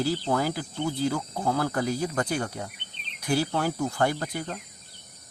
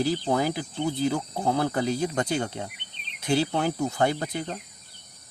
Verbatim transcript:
Three point two zero common कर लीजिए, बचेगा क्या? थ्री पॉइंट टू फाइव बचेगा